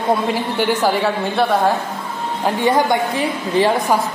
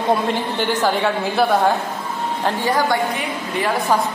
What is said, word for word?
Combination सारे card मिल जाता है। एंड यह है बाइक की रियर सस्पेंशन।